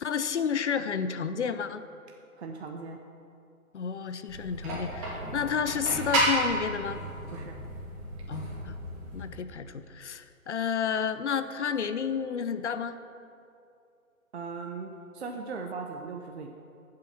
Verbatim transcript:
它的姓氏很常见吗？很常见。哦，姓氏很常见。那它是四大天王里面的吗？不是。哦，好，那可以排除。呃，那他年龄很大吗？嗯，算是正儿八经的六十岁。